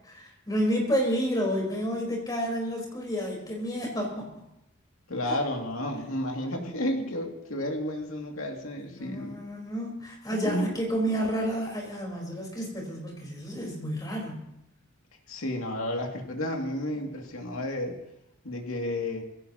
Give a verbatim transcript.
No hay ni peligro, hoy me voy de cara en la oscuridad y qué miedo. Claro, no, imagínate qué, qué vergüenza no caerse en el No, cielo. no, no, no. Allá, qué comida rara hay, además de las crispetas, porque si eso sí es muy raro. Sí, no, las crispetas a mí me impresionó de, de que